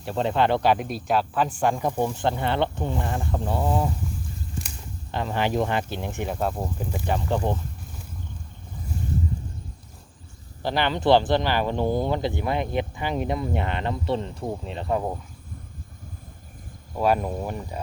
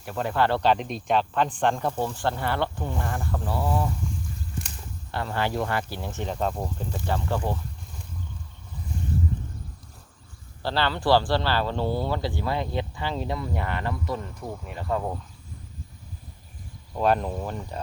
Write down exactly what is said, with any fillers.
จะบ่ได้พลาดโอกาสดีๆจากพันสันครับผมสันหาเลาะทุ่งนานะครับเนาะมาหาอยู่หากินอย่างสิแหละครับผมเป็นประจำครับผมตอนน้ำมันถ่วมส่วนมากว่าหนูมันก็สิมาให้เอ็ดห้างอยู่น้ำหยาน้ำต้นทูบนี่แหละครับผมเพราะว่าหนูมัน